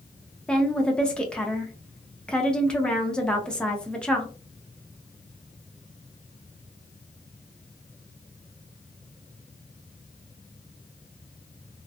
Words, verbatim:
Then, with a biscuit cutter, cut it into rounds about the size of a chop.